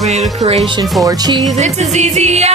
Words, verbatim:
Made a creation for cheese. It's as easy as